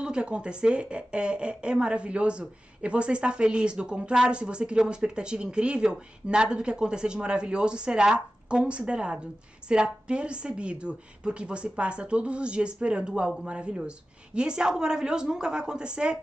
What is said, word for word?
tudo que acontecer é, é, é maravilhoso. E você está feliz, do contrário, se você criou uma expectativa incrível, nada do que acontecer de maravilhoso será considerado, será percebido, porque você passa todos os dias esperando algo maravilhoso. E esse algo maravilhoso nunca vai acontecer.